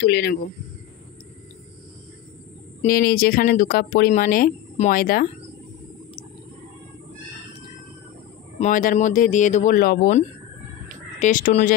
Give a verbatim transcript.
তুলে নেব। নিয়ে নিয়েছি এখানে দু কাপ পরিমাণে ময়দা। ময়দার মধ্যে দিয়ে দেবো লবণ টেস্ট অনুযায়ী।